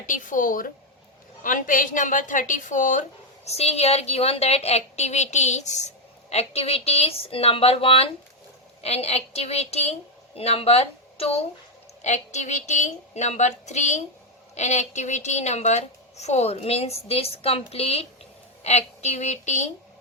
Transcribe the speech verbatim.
thirty-four. On page number thirty-four, see here given that activities, activities number one and activity number two, activity number three and activity number four, means this complete activity